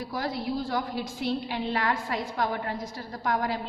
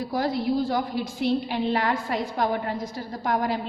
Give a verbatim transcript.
because use of heat sink and large size power transistor, the power